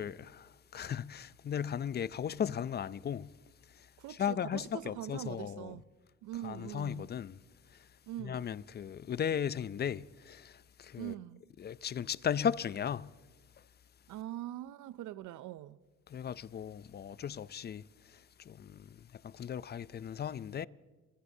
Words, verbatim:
군대를 가는 게 가고 싶어서 가는 건 아니고 그렇지, 휴학을 할 수밖에 없어서 음, 가는 음. 상황이거든. 음. 왜냐하면 그 의대생인데 그 음. 지금 집단 휴학 중이야. 아 그래 그래 어. 그래가지고 뭐 어쩔 수 없이 좀 약간 군대로 가게 되는 상황인데